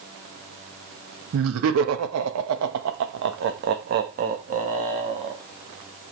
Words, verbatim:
(no speech)